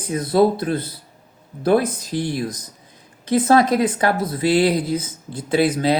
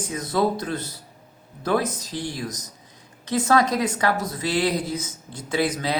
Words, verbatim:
esses outros dois fios, que são aqueles cabos verdes de três metros,